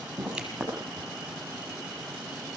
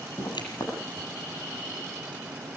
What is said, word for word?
(no speech)